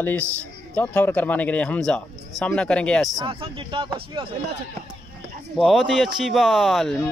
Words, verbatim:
चौथा ओवर करवाने के लिए हमजा सामना करेंगे एहसन। बहुत ही अच्छी बॉल।